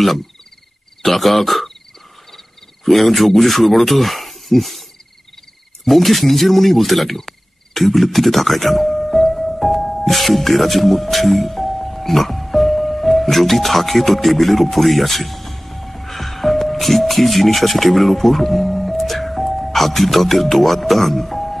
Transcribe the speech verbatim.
বললাম, তা কাক, তুমি এখন চোখ বুঝে শুয়ে পড়ো তো। ব্যোমকেশ নিজের মনেই বলতে লাগলো, টেবিলের দিকে তাকায় কেন? নিশ্চয়ই দেরাজের মধ্যে না, যদি থাকে তো টেবিলের ওপরেই আছে। কি কি জিনিস আছে টেবিলের ওপর? হাতির দাঁতের দোয়াত দান,